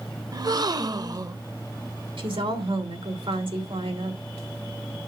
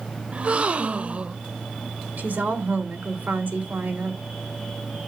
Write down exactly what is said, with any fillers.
She's all home, Echoed Phronsie, flying up.